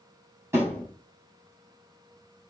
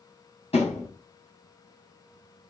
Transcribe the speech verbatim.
(no speech)